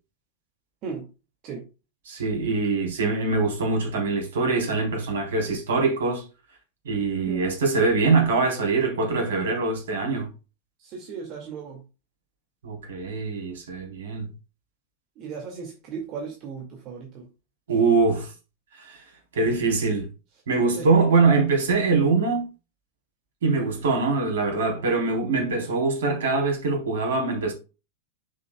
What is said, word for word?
Mm, sí. Sí, y sí, me me gustó mucho también la historia y salen personajes históricos. Y Mm, este se ve bien, acaba de salir el cuatro de febrero de este año. sí, sí, o sea, es nuevo. Ok, se ve bien. ¿Y de Assassin's Creed, cuál es tu, tu favorito? Uf, qué difícil. Me gustó, bueno, empecé el uno y me gustó, ¿no? La verdad, pero me, me empezó a gustar cada vez que lo jugaba, me empezó